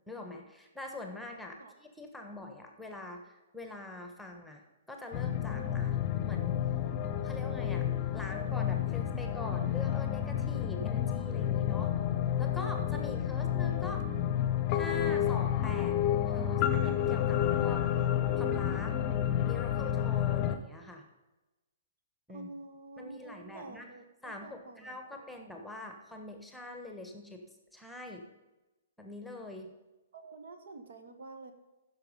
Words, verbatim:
นึกออกไหมแต่ส่วนมากอะที่ที่ฟังบ่อยอะเวลาเวลาฟังอะก็จะเริ่มจากอ่ะเหมือนเขาเรียกว่าไงอะล้างก่อนแบบ cleanse ไปก่อนเรื่องเออ negative energy อะไรอย่างนี้เนาะแล้วก็จะมีเคิร์สนึงก็ห้าสองแปดเคิร์สอันนี้เกี่ยวกับพวกความรัก miracle tone อย่างเงี้ยค่ะอืมมันมีหลายแบบนะสามหกเก้าก็เป็นแบบว่า connection relationships ใช่แบบนี้เลย เออน่าสนใจมากๆเลย